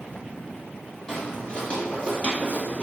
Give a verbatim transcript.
(no speech)